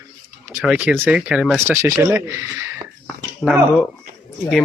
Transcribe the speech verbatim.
সবাই খেলছে, এখানে ম্যাচটা শেষ হলে নামবো।